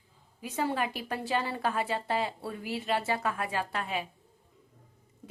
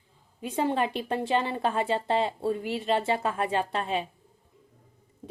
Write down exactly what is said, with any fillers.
विषम घाटी पंचानन कहा जाता है और वीर राजा कहा जाता है।